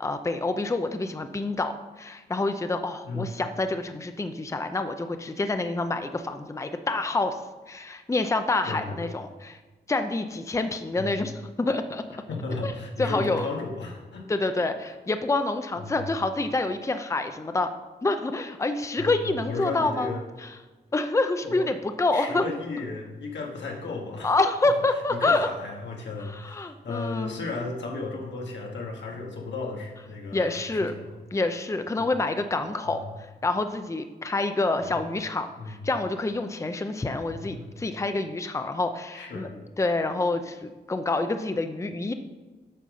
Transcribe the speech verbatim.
呃北欧，比如说我特别喜欢冰岛，然后就觉得哦，我想在这个城市定居下来，那我就会直接在那个地方买一个房子，买一个大 house， 面向大海的那种，占地几千平的那种，最好有，对对对，也不光农场，最最好自己再有一片海什么的，哎，十个亿能做到吗？是不是有点不够？十个亿应该不太够吧？一个海，我天呐，呃，虽然咱们有这么多钱，但是还是有做不到的事，那也个事情是也是，可能会买一个港口，然后自己开一个小渔场，这样我就可以用钱生钱，我就自己自己开一个渔场，然后嗯是，对，然后是搞搞一个自己的渔渔